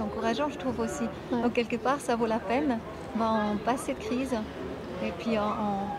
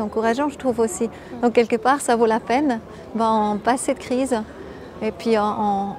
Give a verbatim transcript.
Encourageant, je trouve aussi. Ouais. Donc quelque part, ça vaut la peine ben, on passe cette crise et puis on,